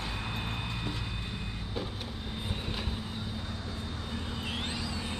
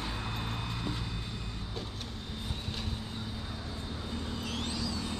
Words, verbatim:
(no speech)